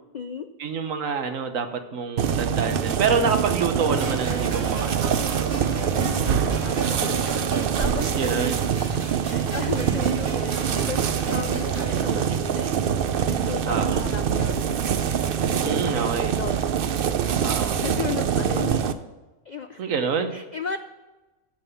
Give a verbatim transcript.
Hmm. Yun yung mga ano dapat mong tandaan diyan. Pero nakapagluto ka naman na ng ibang mga ano? Tapos Yan. kahit sino nagluto ako Ah. ng ramyun. Hmm, okey. Linoto. Oo. Kasi mas maliit. Yung May gano'n? yung mga